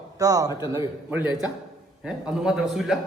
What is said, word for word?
ട്ടോ. മറ്റെന്താ വെള്ളിയാഴ്ച ഏഹ് അന്ന് മദ്രസ ഇല്ല.